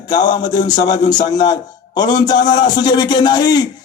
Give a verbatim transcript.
गावामध्ये येऊन सभा घेऊन सांगणार पळून जाणार सुजय विखे नाही,